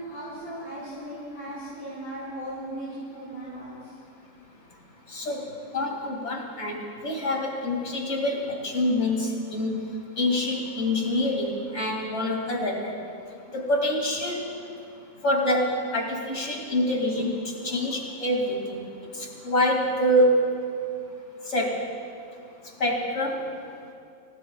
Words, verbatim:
Also, I sleep fast in my home, which improves my marks. So, on one hand, we have incredible achievements in Asian engineering, and on the other hand, the potential for the artificial intelligence to change everything. It's quite the spectrum